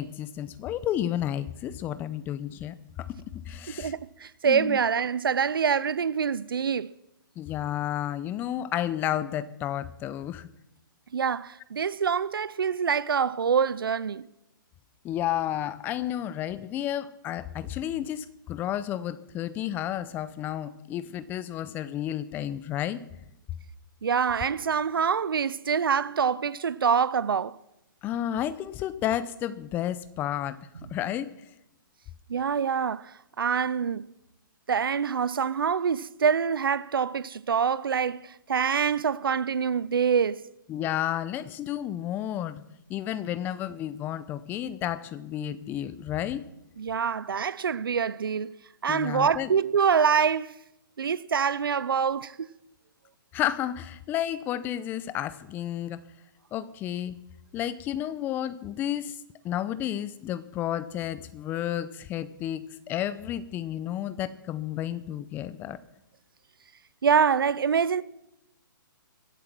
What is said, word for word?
existence. Why do even I exist? What am I doing here? Same, yeah, and suddenly everything feels deep. Yeah, you know, I love that thought though. Yeah, this long chat feels like a whole journey. Yeah, I know, right? We have uh, actually just crossed over thirty hours of now, if it is was a real time, right? Yeah, and somehow we still have topics to talk about. Ah, I think so. That's the best part, right? Yeah, yeah. And then how somehow we still have topics to talk like thanks of continuing this. Yeah, let's do more, even whenever we want, okay? That should be a deal, right? Yeah, that should be a deal. And Yeah, what but keep you alive? Please tell me about. like what is just asking, okay, like you know what, this nowadays the projects, works, headaches, everything, you know, that combine together. Yeah, like imagine